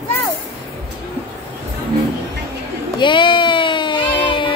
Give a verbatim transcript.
Yay!